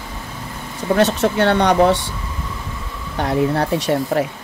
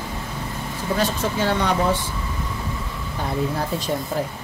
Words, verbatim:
So pag nasuksok nyo na mga boss, tali na natin syempre.